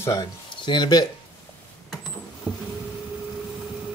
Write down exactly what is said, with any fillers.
Side. See you in a bit.